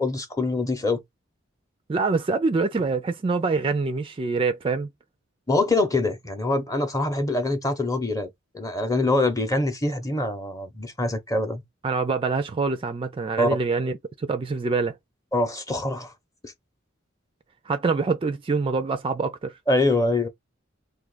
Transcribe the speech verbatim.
اولد سكول نضيف قوي. لا بس ابيو دلوقتي بقى تحس ان هو بقى يغني مش يراب، فاهم؟ ما هو كده وكده يعني. هو انا بصراحه بحب الاغاني بتاعته اللي هو بيراب يعني. الاغاني اللي هو بيغني فيها دي ما بتجيش معايا سكه ابدا. انا ما بقبلهاش خالص عامه، الاغاني اه اللي بيغني صوت ابو يوسف زباله. اه استخرة. حتى لما بيحط اوديو تيون الموضوع بيبقى صعب اكتر. ايوه ايوه.